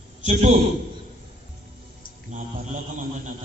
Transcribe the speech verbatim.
చెప్పు. నా పరలోకం అందరి